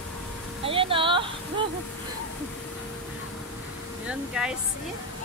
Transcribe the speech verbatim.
Ayan o. Ayan guys, see?